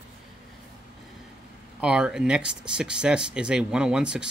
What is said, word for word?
Our next success is a one oh one success.